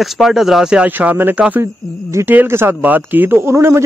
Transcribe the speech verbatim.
expert हजरात से आज शाम मैंने काफ़ी डिटेल के साथ बात की, तो उन्होंने मुझे